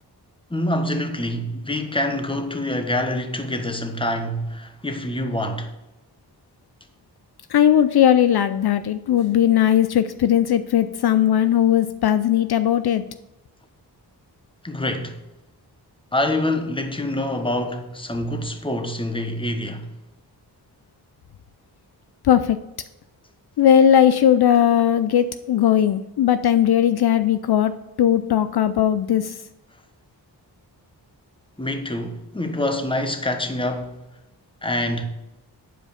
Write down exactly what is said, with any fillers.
Mm, absolutely. We can go to a gallery together sometime if you want. I would really like that. It would be nice to experience it with someone who is passionate about it. Great. I will let you know about some good sports in the area. Perfect. Well, I should uh, get going, but I'm really glad we got to talk about this. Me too. It was nice catching up and